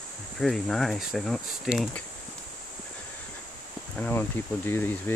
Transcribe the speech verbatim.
They're pretty nice. They don't stink. I know when people do these videos.